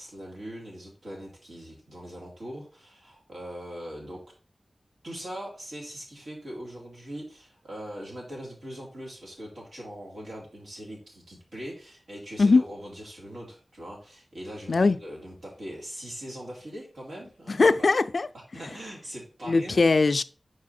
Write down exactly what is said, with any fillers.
la Lune et les autres planètes qui dans les alentours. Euh, donc tout ça, c'est c'est ce qui fait qu'aujourd'hui, euh, je m'intéresse de plus en plus parce que tant que tu en regardes une série qui, qui te plaît et tu essaies de Mhm. rebondir sur une autre, tu vois. Et là, je viens Bah oui. de, de me taper six saisons d'affilée quand même, hein, c'est pas, c'est pas Le rien. piège.